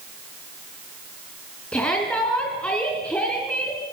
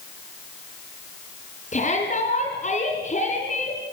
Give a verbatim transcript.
Ten dollars? Are you kidding me?